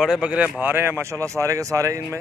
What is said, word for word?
बड़े बकरे भा रहे हैं माशाल्लाह सारे के सारे इनमें।